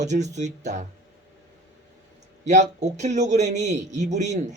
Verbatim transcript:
줄 수 있다. 약 오 킬로그램이 이불인